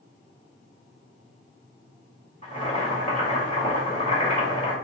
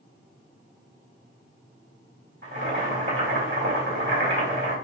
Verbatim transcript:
(no speech)